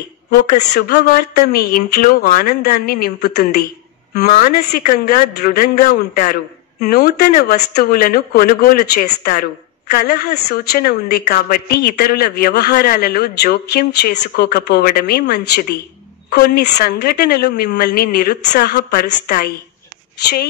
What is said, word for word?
ఒక శుభవార్త మీ ఇంట్లో ఆనందాన్ని నింపుతుంది. మానసికంగా దృఢంగా ఉంటారు. నూతన వస్తువులను కొనుగోలు చేస్తారు. కలహ సూచన ఉంది కాబట్టి ఇతరుల వ్యవహారాలలో జోక్యం చేసుకోకపోవడమే మంచిది. కొన్ని సంఘటనలు మిమ్మల్ని నిరుత్సాహపరుస్తాయి.